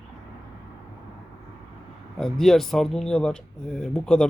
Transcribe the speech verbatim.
Yani diğer Sardunyalar e, bu kadar